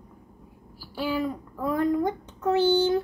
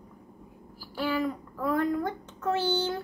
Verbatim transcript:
and on whipped cream.